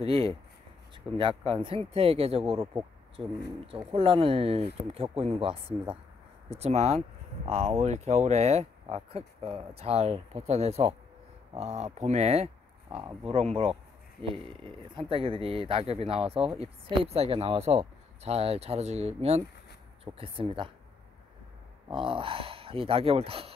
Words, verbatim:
들이 지금 약간 생태계적으로 복, 좀, 좀 혼란을 좀 겪고 있는 것 같습니다. 그렇지만 아, 올 겨울에 아, 크, 어, 잘 버텨내서 아, 봄에 아, 무럭무럭 이 산딸기들이 낙엽이 나와서 잎, 새 잎사귀가 나와서 잘 자라주면 좋겠습니다. 아, 이 낙엽을 다